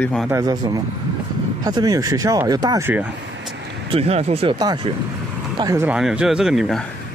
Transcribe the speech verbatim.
地方大家知道什么？它这边有学校啊，有大学啊。准确来说是有大学。大学在哪里？就在这个里面。